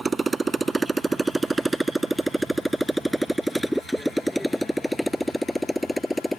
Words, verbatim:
(no speech)